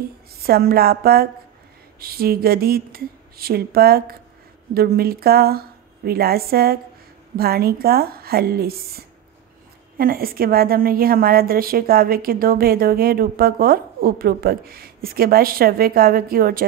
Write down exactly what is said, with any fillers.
समलापक, श्रीगदित, शिल्पक, दुर्मिलका, विलासक, भाणिका, हल्लिस, है ना। इसके बाद हमने ये हमारा दृश्य काव्य के दो भेद हो गए, रूपक और उपरूपक। इसके बाद श्रव्य काव्य की ओर